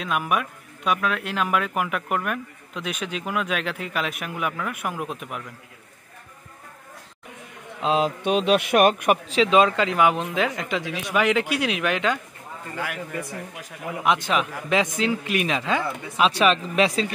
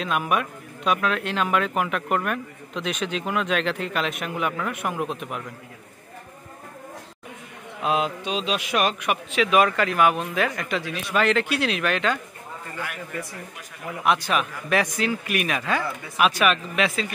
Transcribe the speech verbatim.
Number, তো আপনারা এই নাম্বারে কন্ট্যাক্ট করবেন। তো দেশে যে কোনো জায়গা থেকে কালেকশানগুলো আপনারা সংগ্রহ করতে পারবেন। তো দর্শক, সবচেয়ে দরকারি মা বোনদের একটা জিনিস, ভাই এটা কি জিনিস ভাই? এটা আচ্ছা বেসিন ক্লিনার। হ্যাঁ আচ্ছা বেসিন